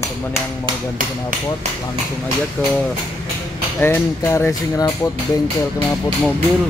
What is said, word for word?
Teman yang mau ganti knalpot langsung aja ke N K Racing Knalpot, bengkel knalpot mobil.